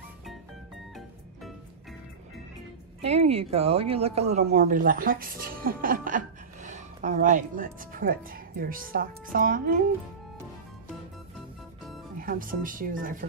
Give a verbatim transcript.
There you go. You look a little more relaxed. All right, let's put your socks on. I have some shoes I forgot.